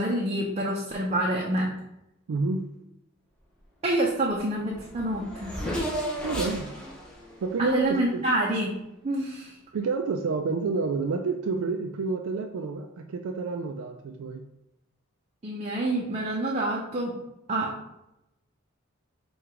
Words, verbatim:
lì per osservare me. Mm-hmm. E io stavo fino a mezzanotte. Alle elementari. Più che altro stavo pensando una cosa, ma te tu il primo telefono a che età te l'hanno dato i tuoi? I miei me l'hanno dato a